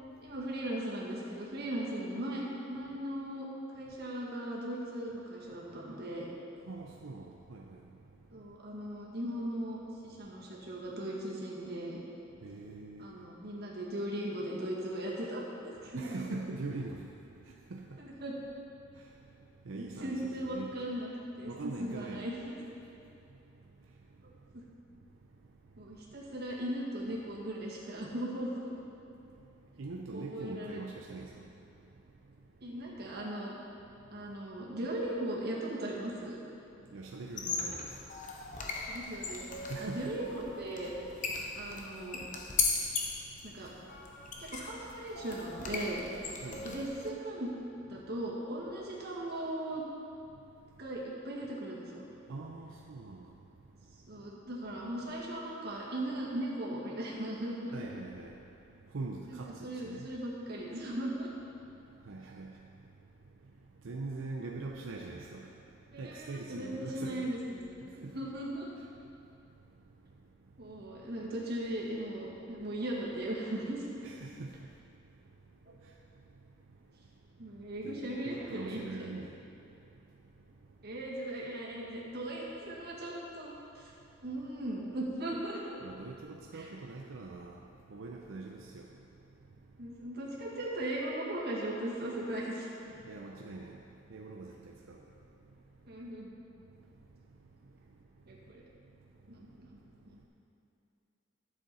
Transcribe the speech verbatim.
今フリーランスなんですけど、フリーランスより前、前の会社がドイツの会社だったので、ああ、そうなんだ。はいはいはい。そう、あの、日本の支社の社長がドイツ人で、あの、みんなでデュオリンゴでドイツ語やってたんですけど、デュオリンゴで。いや、いいサービス全然わですよね。かんなくてわかんないん進まなかい。いです。もうひたすら犬と猫ぐらいしかもう犬と猫覚えられない。の会話しかしてないんですか？いなんかあの、あの、デュアリンゴやったことあります？いや、喋るようにわかんないです。ですよね。あ、デュオリンゴって、あの、なんか結構単語練習なので、はい。レッスンだと同じ単語がいっぱい出てくるんですよ。ああ、そうなんだ。そう、だからもう最初はなんか犬、猫みたいなはいはいはい。本日カッなんかそれ、ツですよね。そればっかり。そう。はいはい。全然レベルアップしないじゃないですか。レ早くステージベルアップ全然しに行ってください。ないんですよ。もう、なんか途中でもう、もう嫌になってやめました。もう英語喋れなくても全然いいみたいな。教えられるんで。えー、ちょっと、えー、ドイツ語ちょっと、うん。まあ、ドイツ語使うことないからな。覚えなくて大丈夫ですよ。どっちかっていうと英語の方が上達させたいです。いや、間違いない。英語の方が絶対使う。うん。え、これ、なんだ